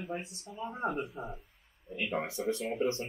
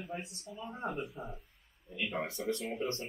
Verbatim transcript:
Vai se escamar nada, cara. Então, essa vai ser uma operação